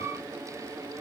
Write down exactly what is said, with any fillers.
(no speech)